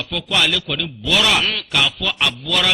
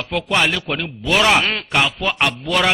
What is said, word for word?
fɔ ko ale kɔni bɔra k'a fɔ a bɔra